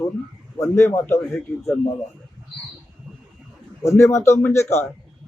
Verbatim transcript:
वंदे मातरम हे गीत जन्माला आलं. वंदे मातरम म्हणजे काय?